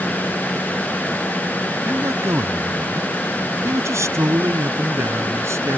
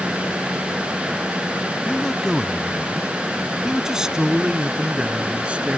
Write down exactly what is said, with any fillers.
You're not going anywhere. You were just strolling up and down, staring